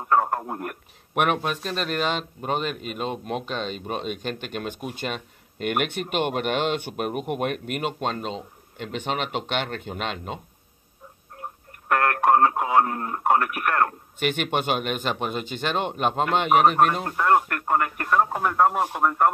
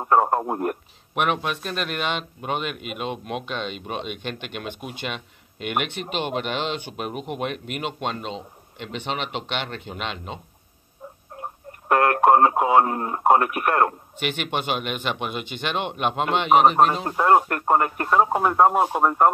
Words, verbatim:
trabajado muy bien. Bueno, pues es que en realidad, brother, y luego Moca y, bro, y gente que me escucha, el éxito verdadero de Superbrujo vino cuando empezaron a tocar regional, ¿no? Eh, con, con, con Hechicero. Sí, sí, por eso, o sea, por eso Hechicero, la fama sí, ya les vino. Con Hechicero, sí, con Hechicero comenzamos, comenzamos